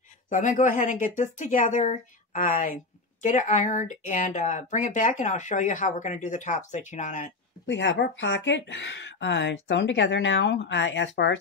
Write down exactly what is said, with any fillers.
So I'm going to go ahead and get this together, uh, get it ironed, and uh, bring it back, and I'll show you how we're going to do the top stitching on it. We have our pocket uh, sewn together now uh, as far as